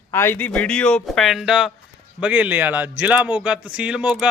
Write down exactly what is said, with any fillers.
ਅੱਜ ਦੀ ਵੀਡੀਓ ਪਿੰਡ ਬਘੇਲੇ ਵਾਲਾ, ਜ਼ਿਲ੍ਹਾ ਮੋਗਾ, ਤਹਿਸੀਲ ਮੋਗਾ।